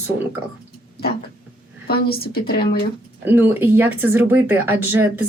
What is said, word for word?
стосунках. Так, повністю підтримую. Ну, і як це зробити? Адже ти